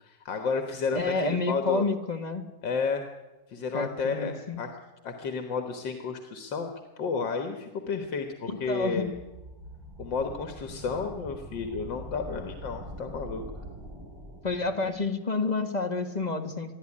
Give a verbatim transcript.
Agora fizeram até É, é aquele meio modo. cômico, né? É, fizeram Cartoon, até assim. a- aquele modo sem construção, que, pô, aí ficou perfeito, porque Então, o modo construção, meu filho, não dá pra mim não, tá maluco. foi a partir de quando lançaram esse modo sem